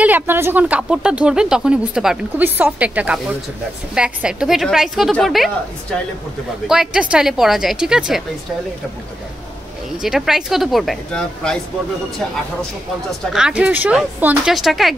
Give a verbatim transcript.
আপনারা যখন কাপড়টা ধরবেন তখনই বুঝতে পারবেন, খুবই সফট একটা কাপড়। Back side. তো এটার প্রাইস কত পড়বে? স্টাইলে পড়তে পারবে, কয়েকটা স্টাইলে পরা যায়, ঠিক আছে? স্টাইলে এটা পড়তে পারবে। এই যেটা প্রাইস কত পড়বে? এটা প্রাইস পড়বে হচ্ছে আঠারোশো পঞ্চাশ টাকা। আঠারোশো পঞ্চাশ টাকা।